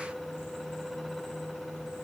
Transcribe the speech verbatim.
(no speech)